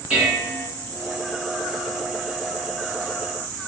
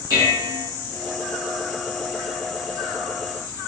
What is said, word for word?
(no speech)